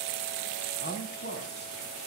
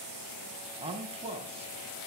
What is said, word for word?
Unplugged.